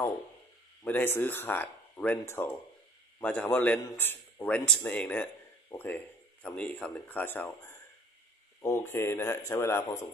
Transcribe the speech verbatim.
ไม่ได้ซื้อขาด rental มาจากคำว่า rent rent นั่นเองนะฮะโอเคคำนี้อีกคำหนึ่งค่าเช่าโอเคนะฮะใช้เวลาพอสม